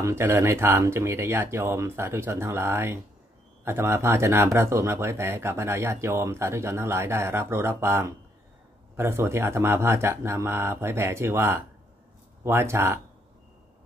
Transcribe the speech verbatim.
เจริญในธรรมจะมีแต่ญาติโยมสาธุชนทั้งหลายอาตมาภาพจะนำพระสูตรมาเผยแผ่กับบรรดาญาติโยมสาธุชนทั้งหลายได้รับรู้รับฟังพระสูตรที่อาตมาภาพจะนำมาเผยแผ่ชื่อว่าวาชะ